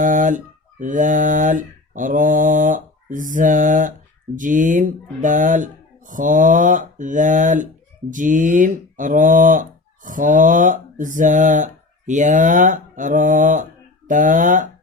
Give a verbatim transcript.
ذال را زا جيم دال خا ذال جيم را خا زا يا را تا